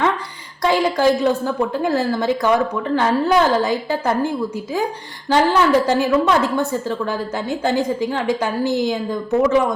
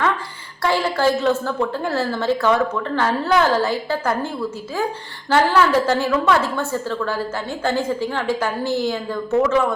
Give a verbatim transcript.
கையில் கை க்ளவுஸ் தான் போட்டுங்க. இல்லை இந்த மாதிரி கவர் போட்டு நல்லா அதில் லைட்டாக தண்ணி ஊற்றிட்டு நல்லா அந்த தண்ணி ரொம்ப அதிகமாக சேர்த்துடக்கூடாது. தண்ணி தண்ணி சேர்த்திங்கன்னா அப்படியே தண்ணி அந்த பவுடர்லாம்